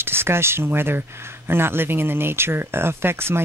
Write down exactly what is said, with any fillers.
discussion whether or not living in the nature affects my